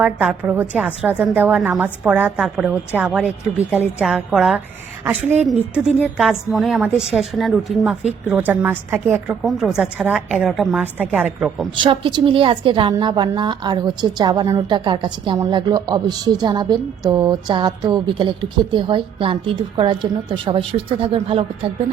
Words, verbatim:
তারপরে হচ্ছে আসর আজান দেওয়া, নামাজ পড়া, তারপরে হচ্ছে আবার একটু বিকালে চা করা। আসলে নিত্যদিনের কাজ মনে হয় আমাদের শেষ হয় না রুটিন মাফিক। রোজার মাস থাকে একরকম, রোজা ছাড়া এগারোটা মাস থাকে আরেক রকম। সবকিছু মিলিয়ে আজকে রান্না বান্না আর হচ্ছে চা বানানোটা কার কাছে কেমন লাগলো অবশ্যই জানাবেন। তো চা তো বিকালে একটু খেতে হয় ক্লান্তি দূর করার জন্য। তো সবাই সুস্থ থাকবেন, ভালো থাকবেন।